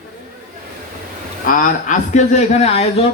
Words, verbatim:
আর আজকে যে এখানে আয়োজক